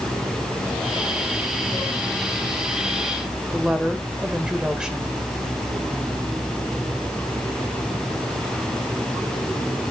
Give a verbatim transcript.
The letter of introduction.